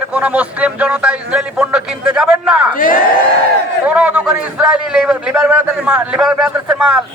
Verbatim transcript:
কোন মুসলিম জনতা ইসরায়েলি পণ্য কিনতে যাবেন না। কোন দোকানে ইসরায়েলি লিবারেল ব্রাদার্সের মাল